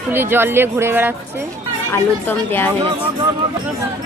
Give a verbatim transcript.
ফুলে জল নিয়ে ঘুরে বেড়াচ্ছে। আলুর দম দেওয়া হয়ে গেছে।